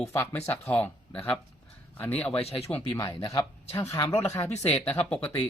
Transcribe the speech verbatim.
ฝักเม็ดสักทองนะครับอันนี้เอาไว้ใช้ช่วงปีใหม่นะครับช่างขามลดราคาพิเศษนะครับปกติ